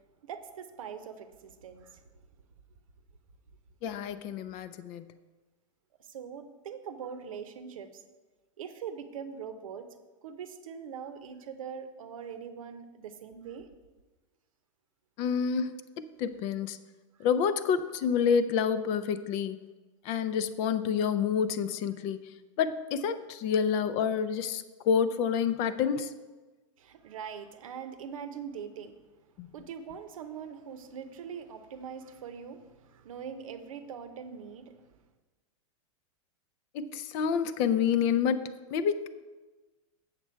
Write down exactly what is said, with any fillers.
That's the spice of existence. Yeah, I can imagine it. So think about relationships. If we become robots, could we still love each other or anyone the same way? Mm, it depends. Robots could simulate love perfectly and respond to your moods instantly. But is that real love or just code following patterns? Right, and imagine dating. Would you want someone who's literally optimized for you, knowing every thought and need? It sounds convenient, but maybe